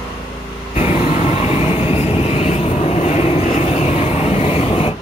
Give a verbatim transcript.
(no speech)